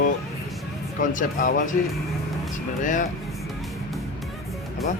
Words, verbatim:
Konsep awal sih sebenarnya apa?